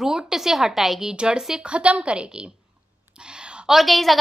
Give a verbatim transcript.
Root से हटाएगी, जड़ से खत्म करेगी। और गाइस